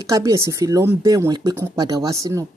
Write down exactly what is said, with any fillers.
kábíyèsí fi lọ ń bẹ̀ wọ́n pé kán padà wá sínú